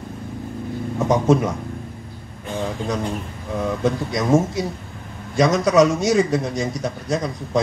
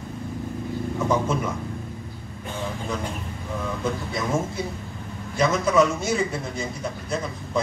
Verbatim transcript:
apapun lah, uh, dengan uh, bentuk yang mungkin jangan terlalu mirip dengan yang kita kerjakan supaya